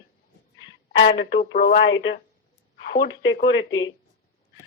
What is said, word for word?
and to provide food security